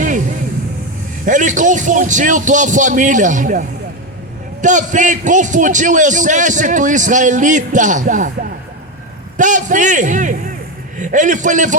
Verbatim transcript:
Ele confundiu tua família. Davi confundiu o exército israelita. Davi, ele foi levado